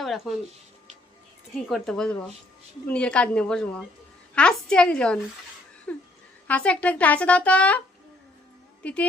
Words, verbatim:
আবার এখন কি করতে বসবো, নিজের কাজ নিয়ে বসবো। হাসছে একজন, হাসে একটা একটা হাসে দাও তো তিতি।